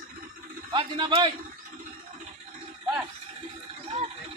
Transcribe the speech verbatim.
Bas, Dina, vai! Vai!